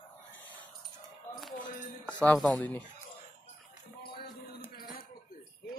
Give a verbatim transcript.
साफ तो आउंदी नहीं।